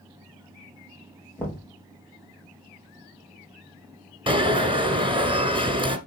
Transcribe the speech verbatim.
(no speech)